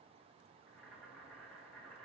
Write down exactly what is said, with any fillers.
(no speech)